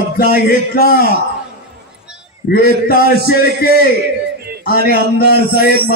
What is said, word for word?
घेतला वेता शेळके आणि आमदार साहेब